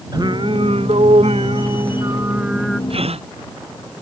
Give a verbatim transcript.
(no speech)